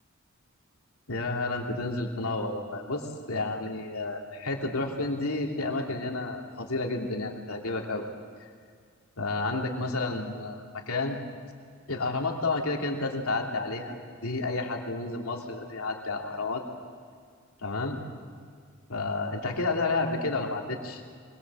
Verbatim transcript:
يا انت تنزل تنور والله. بص يعني آه، حته تروح فين دي، في اماكن هنا خطيره جدا يعني تعجبك قوي. فعندك مثلا آه، مكان الاهرامات. طبعا كده كده انت لازم تعدي عليها، دي اي حد بينزل مصر لازم يعدي على الاهرامات. تمام. فانت اكيد عديت عليها قبل كده ولا ما عدتش؟